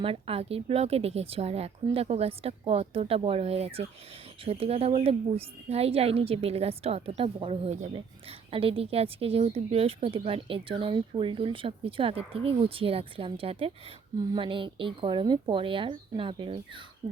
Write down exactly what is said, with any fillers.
আমার আগের ব্লগে দেখেছো। আর এখন দেখো গাছটা কতটা বড় হয়ে গেছে। সত্যি কথা বলতে বুঝতেই যায়নি যে বেল গাছটা অতটা বড় হয়ে যাবে। আর এদিকে আজকে যেহেতু বৃহস্পতিবার, এর জন্য আমি ফুল টুল সব কিছু আগের থেকে গুছিয়ে রাখছিলাম, যাতে মানে এই গরমে পরে আর না বেরোয়।